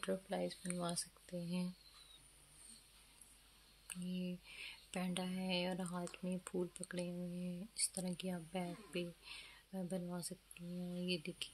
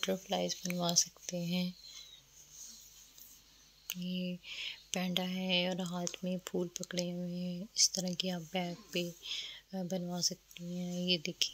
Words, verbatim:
Butterflies बनवा सकते हैं। ये पैंडा है और हाथ में फूल पकड़े हुए हैं, इस तरह की आप बैग पे बनवा सकती हैं। ये देखिए